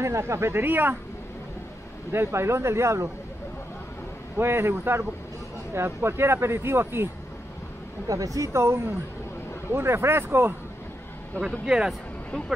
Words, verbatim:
En la cafetería del Pailón del Diablo puedes degustar cualquier aperitivo aquí, un cafecito, un, un refresco, lo que tú quieras. Super